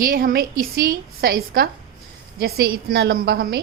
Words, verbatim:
ये हमें इसी साइज का, जैसे इतना लंबा हमें